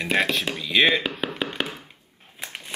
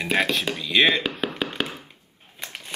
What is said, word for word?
And that should be it.